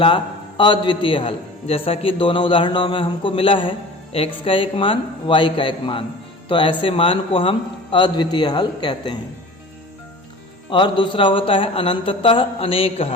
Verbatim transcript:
अद्वितीय हल, जैसा कि दोनों उदाहरणों में हमको मिला है x का एक मान, y का एक मान, तो ऐसे मान को हम अद्वितीय हल कहते हैं। और दूसरा होता है अनंततः अनेक हल।